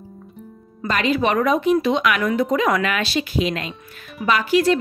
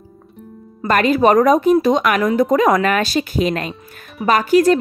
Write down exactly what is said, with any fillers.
বাড়ির বড়রাও কিন্তু আনন্দ করে অনায়াসে খেয়ে নেয়। বাকি যে